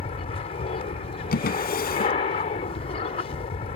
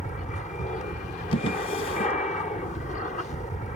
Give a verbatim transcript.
(no speech)